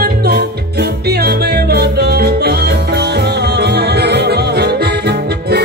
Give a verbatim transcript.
(no speech)